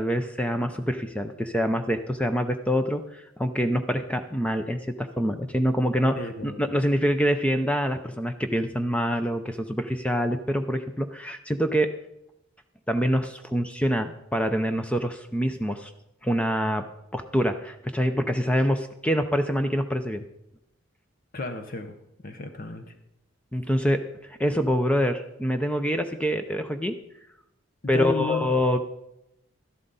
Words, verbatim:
vez sea más superficial, que sea más de esto, sea más de esto otro, aunque nos parezca mal en cierta forma, ¿cachai? No, como que no, no, no significa que defienda a las personas que piensan mal o que son superficiales, pero por ejemplo, siento que también nos funciona para tener nosotros mismos una postura, ¿cachai? Porque así sabemos qué nos parece mal y qué nos parece bien. Claro, sí, exactamente. Entonces, eso, pues, brother, me tengo que ir, así que te dejo aquí, pero